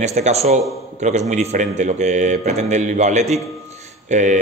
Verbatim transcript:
En este caso creo que es muy diferente lo que pretende el Bilbao Athletic. Eh,